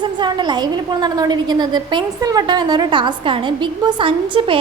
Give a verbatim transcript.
സംസാരങ്ങളുടെ ലൈവിൽ ഇപ്പോൾ നടന്നുകൊണ്ടിരിക്കുന്നത് പെൻസിൽ വട്ടം എന്നൊരു ടാസ്ക്കാണ്. ബിഗ് ബോസ് അഞ്ച് പേര്